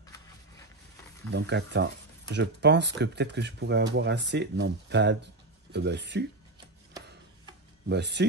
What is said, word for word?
Donc attends, je pense que peut-être que je pourrais avoir assez. Non, pas... Euh, bah si. Bah si.